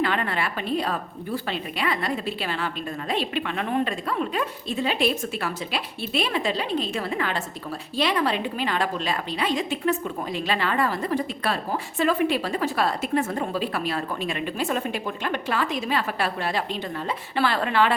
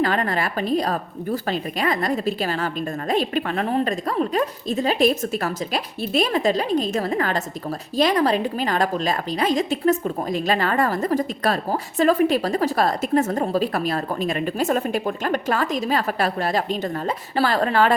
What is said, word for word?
நாடை நான் ரேப் பண்ணி யூஸ் பண்ணிட்டு இருக்கேன். அதனால இதை பிரிக்க வேணாம் அப்படின்றதுனால எப்படி பண்ணணுன்றதுக்கு உங்களுக்கு இதில் டேப் சுற்றி காமிச்சிருக்கேன். இதே மெத்தடில் நீங்கள் இதை வந்து நாடா சுற்றிக்கோங்க. ஏன் நம்ம ரெண்டுக்குமே நாடா போடல அப்படின்னா இது திக்னஸ் கொடுக்கும் இல்லைங்களா. நாடா வந்து கொஞ்சம் திக்காக இருக்கும், செலோஃபின் டேப் வந்து கொஞ்சம் திக்னஸ் வந்து ரொம்பவே கம்மியாக இருக்கும். நீங்கள் ரெண்டுக்குமே செலோஃபின் டேப் போட்டுக்கலாம். பட் கிளாத் எதுவுமே அஃபெக்ட் ஆகக்கூடாது அப்படின்றதுனால நம்ம ஒரு நாடா